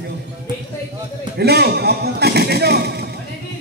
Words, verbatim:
Hello, papunta kayo.